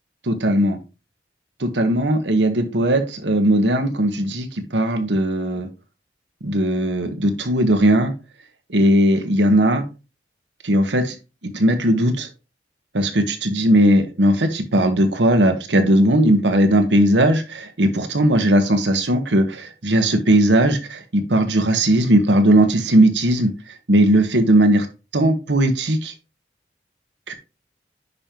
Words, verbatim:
Totalement, totalement et il y a des poètes, heu, modernes, comme tu dis, qui parlent de de de tout et de rien et il y en a qui, en fait, ils te mettent le doute parce que tu te dis: «Mais mais en fait, il parle de quoi là?» parce qu'il y a deux secondes, il me parlait d'un paysage et pourtant moi j'ai la sensation que, via ce paysage, il parle du racisme, il parle de l'antisémitisme, mais il le fait de manière tant poétique que